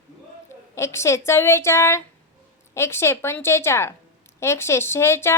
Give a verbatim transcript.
एकशे चव्वेचाळीस, एकशे पंचेचाळीस, एकशे शेहेचाळीस,